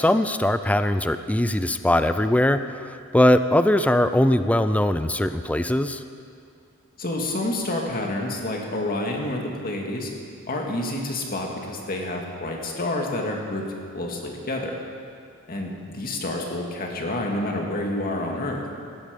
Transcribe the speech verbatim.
Some star patterns are easy to spot everywhere, but others are only well known in certain places. So, some star patterns, like Orion or the Pleiades, are easy to spot because they have bright stars that are grouped closely together. And these stars will catch your eye no matter where you are on Earth.